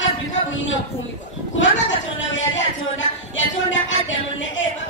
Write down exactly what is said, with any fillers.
Africa bulina okumibwa kubanga Katonda bwe yali atonda yatonda Adamu ne Eva